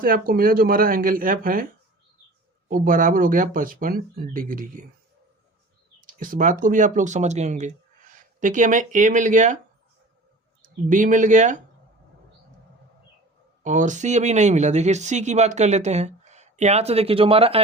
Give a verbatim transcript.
से आपको मिला जो हमारा एंगल एफ है वो बराबर हो गया पचपन डिग्री की। इस बात को भी आप लोग समझ गए होंगे। देखिए हमें ए मिल गया, बी मिल गया और सी अभी नहीं मिला। देखिए सी की बात कर लेते हैं। यहाँ से देखिए जो हमारा